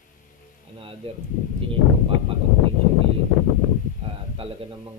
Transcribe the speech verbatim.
another tingin ko papatunting siya dito uh, talaga namang